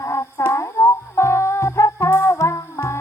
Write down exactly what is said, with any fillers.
สายลงมาพระพาวันมา